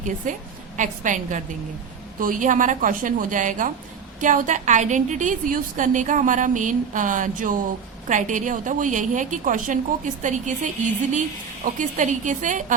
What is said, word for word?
तरीके से एक्सपेंड कर देंगे। तो ये हमारा क्वेश्चन हो जाएगा। क्या होता है, आइडेंटिटीज यूज करने का हमारा मेन जो क्राइटेरिया होता है वो यही है कि क्वेश्चन को किस तरीके से इजीली और किस तरीके से